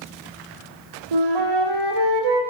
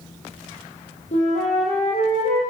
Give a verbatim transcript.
(no speech)